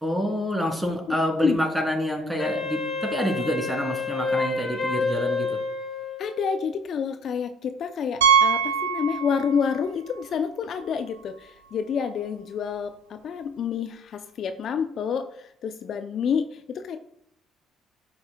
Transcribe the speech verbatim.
Oh, langsung, eee, beli makanan yang kayak di tapi ada juga di sana maksudnya makanan yang kayak di pinggir jalan gitu? Ada, jadi kalau kayak kita kayak, eee, apa sih namanya, warung-warung itu di sana pun ada gitu. Jadi ada yang jual apa, mie khas Vietnam, Pho, terus banh mi, itu kayak